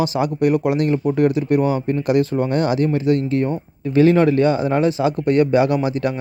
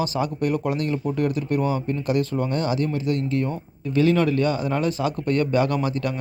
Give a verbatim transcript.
சாக்கு பையில குழந்தைங்கள போட்டு எடுத்துகிட்டு போயிடுவான் அப்படின்னு கதையை சொல்லுவாங்க. அதே மாதிரி தான் இங்கேயும் வெளிநாடு இல்லையா, அதனால் சாக்கு பையை பேக்காக மாற்றிட்டாங்க.